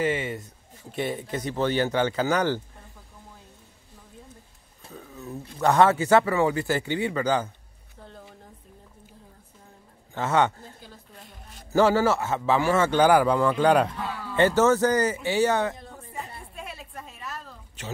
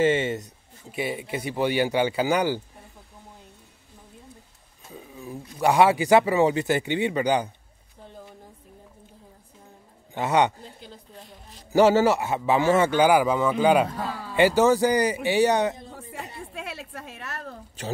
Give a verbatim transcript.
que, que si podía entrar al canal. Pero fue como en noviembre. Ajá, quizás, pero me volviste a escribir, ¿verdad? Solo unos signos de interrogación. Ajá. No es que lo estuve jugando. No, no, no, vamos a aclarar, vamos a aclarar. Entonces, ella... O sea, que usted es el exagerado. Yo